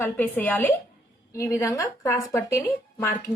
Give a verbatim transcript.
కలిపేసేయాలి. ఈ విధంగా cross పట్టీని marking